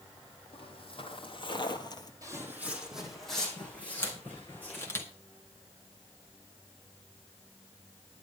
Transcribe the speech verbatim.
(no speech)